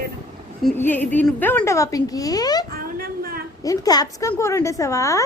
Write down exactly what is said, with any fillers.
ఇది నువ్వే ఉండవా పింకీ? ఏంటి క్యాప్సికమ్ కూర వండేసావా?